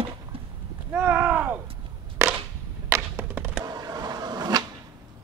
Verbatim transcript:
No!